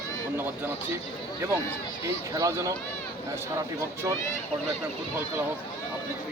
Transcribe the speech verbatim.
ধন্যবাদ জানাচ্ছি এবং এই খেলা যেন সারাটি বছর পর্যায়ক্রমে ফুটবল খেলা হোক।